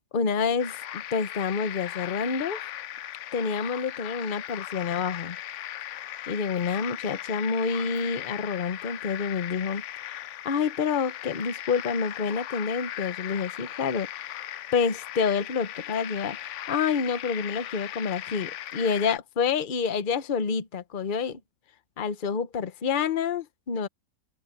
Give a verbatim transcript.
Una vez, pues estábamos ya cerrando, teníamos literal una persiana abajo y llegó una muchacha muy arrogante, entonces llegó y dijo, ay, pero que disculpa, ¿me pueden atender? Entonces yo le dije, sí, claro, pues te doy el producto para llevar. Ay, no, pero yo me lo quiero comer aquí. Y ella fue y ella solita cogió y alzó su persiana, no.